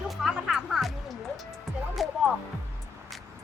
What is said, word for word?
ลูกค้ามาถามหาอยู่หนูเดี๋ยวต้องโทรบอก